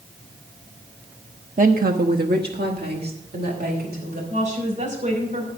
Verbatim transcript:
Then cover with a rich pie paste and let bake until done. While she was thus waiting for her